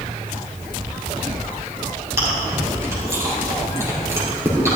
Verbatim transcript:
(no speech)